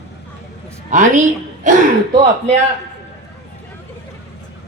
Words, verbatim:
आणि तो आपल्या